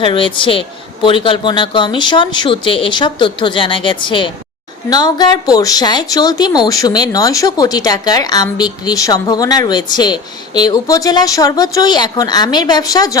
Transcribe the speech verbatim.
রয়েছে। পরিকল্পনা কমিশন সূত্রে এসব তথ্য জানা গেছে। নওগাঁর পোরশায় চলতি মৌসুমে নয়শো কোটি টাকার আম বিক্রির সম্ভাবনা রয়েছে। এ উপজেলার সর্বত্রই এখন আমের ব্যবসা